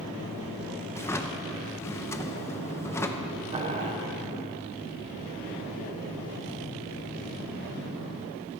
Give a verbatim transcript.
(no speech)